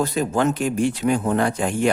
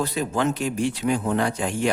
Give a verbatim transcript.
से वन के बीच में होना चाहिए।